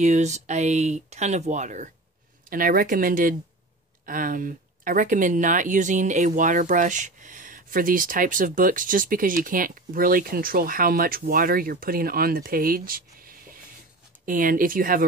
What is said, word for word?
use a ton of water. And I recommended, um, I recommend not using a water brush for these types of books, just because you can't really control how much water you're putting on the page. And if you have a